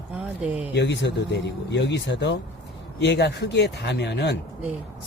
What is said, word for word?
아, 네. 여기서도 내리고 여기서도 얘가 흙에 닿으면은 네.